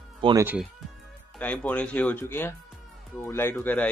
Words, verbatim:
पौने छः टाइम पौने छः हो चुके हैं, तो लाइट वगैरह